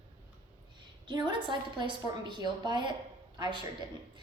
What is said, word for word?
Do you know what it's like to play a sport and be healed by it? I sure didn't.